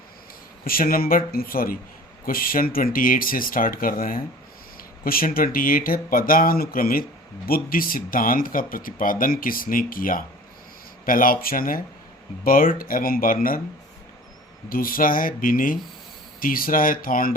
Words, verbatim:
Question number sorry question अट्ठाईस से start कर रहे हैं। क्वेश्चन अट्ठाईस है, पदानुक्रमित बुद्धि सिद्धांत का प्रतिपादन किसने किया? पहला ऑप्शन है बर्ट एवं बर्नर, दूसरा है बिने, तीसरा है थॉर्न